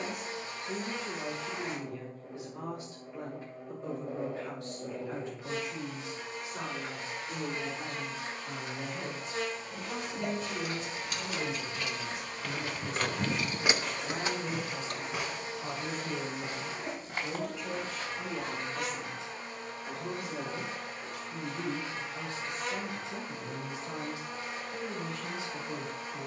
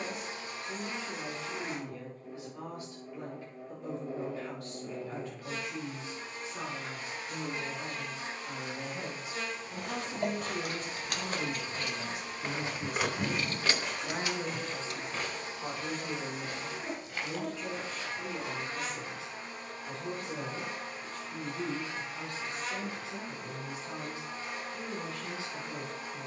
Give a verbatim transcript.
In this world peculiar is a vast, blank, overgrown house with out-of-point trees, signs, irrelevant items high on their heads, and constantly curious, puzzling details beneath these things. Langley Castle, hardly a hero yet, going to church beyond the city. But here's a legend, which few read because it's so much better during these times. Premonitions are good for